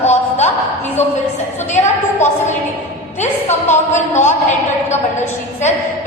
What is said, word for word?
of the mesophyll cell. So there are two possibilities. This compound will not enter to the bundle sheath cell